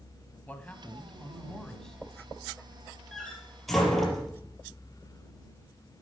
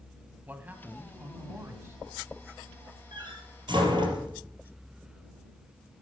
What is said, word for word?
What happened on the Horus?